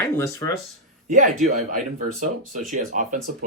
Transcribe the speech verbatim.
Item list for us? Yeah, I do. I have Item Verso. So she has offensive